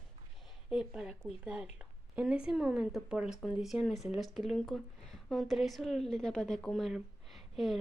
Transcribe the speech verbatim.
eh, para cuidarlo. En ese momento, por las condiciones en las que lo encontré, solo le daba de comer eh,